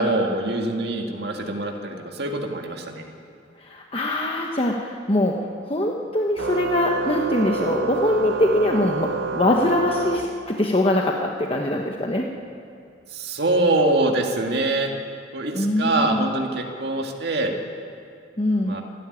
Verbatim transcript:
もう、友人の家に泊まらせてもらったりとか、そういうこともありましたね。ああ、じゃあ、もうほんとにそれが何て言うんでしょう、ご本人的にはもう、ま、煩わしくてしょうがなかったって感じなんですかね？そうですね。もういうーつかほんとん。に結婚をして、うん。ま